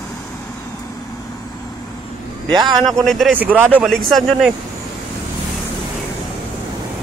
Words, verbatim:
Diyaan ako ni dire, sigurado maligsan yun eh.